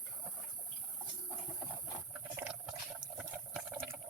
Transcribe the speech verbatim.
(no speech)